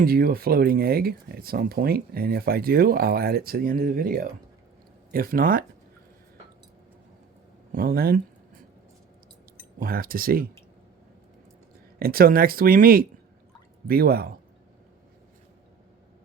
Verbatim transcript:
you a floating egg at some point, and if I do, I'll add it to the end of the video. If not, well then, we'll have to see. Until next we meet, be well.